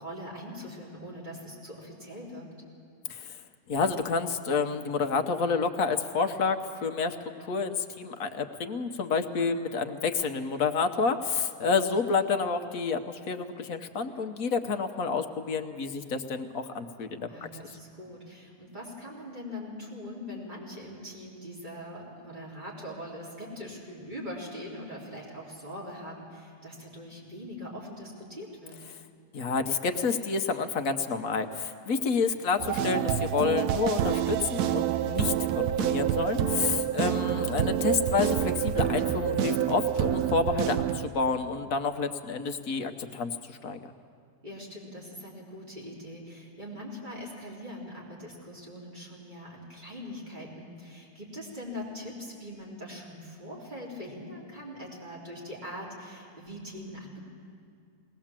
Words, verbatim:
Rolle einzuführen, ohne dass es zu offiziell wirkt? Ja, also du kannst ähm, die Moderatorrolle locker als Vorschlag für mehr Struktur ins Team ei- äh, bringen, zum Beispiel mit einem wechselnden Moderator. Äh, so bleibt dann aber auch die Atmosphäre wirklich entspannt und jeder kann auch mal ausprobieren, wie sich das denn auch anfühlt in der Ah, das Praxis. ist gut. Und was kann man denn dann tun, wenn manche im Team dieser Moderatorrolle skeptisch gegenüberstehen oder vielleicht auch Sorge haben, dass dadurch weniger offen diskutiert wird? Ja, die Skepsis, die ist am Anfang ganz normal. Wichtig ist klarzustellen, dass die Rollen nur unterstützen und nicht kontrollieren sollen. Ähm, eine testweise flexible Einführung hilft oft, um Vorbehalte abzubauen und dann auch letzten Endes die Akzeptanz zu steigern. Ja, stimmt, das ist eine gute Idee. Ja, manchmal eskalieren aber Diskussionen schon ja an Kleinigkeiten. Gibt es denn da Tipps, wie man das schon im Vorfeld verhindern kann, etwa durch die Art, wie Themen